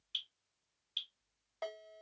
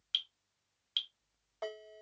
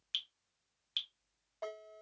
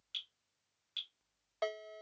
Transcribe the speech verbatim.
(no speech)